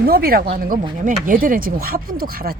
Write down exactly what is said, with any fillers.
분업이라고 하는 건 뭐냐면 얘들은 지금 화분도 갈아